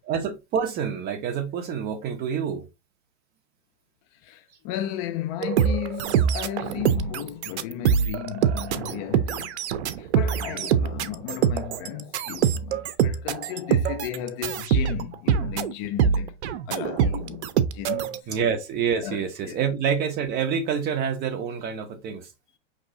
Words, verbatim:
As a person, like as a person walking to you. Well, in my case, I have seen ghosts, but in my dreams rather than reality. But I, uh, one of my friends, he's from a different culture. They say they have this jinn, you know, like jinn, like Aladdin, jinns. Yes, yes, Uh, yes, yes. Ev- Like I said, every culture has their own kind of a things.